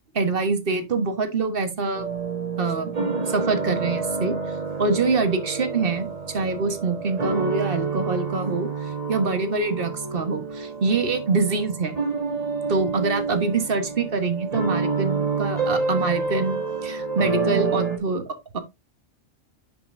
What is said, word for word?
Advice दे, तो बहुत लोग ऐसा सफर कर रहे हैं इससे। और जो ये एडिक्शन है, चाहे वो स्मोकिंग का हो या अल्कोहल का हो या बड़े बड़े ड्रग्स का हो, ये एक डिजीज है। तो अगर आप अभी भी सर्च भी करेंगे तो अमेरिकन का अमेरिकन मेडिकल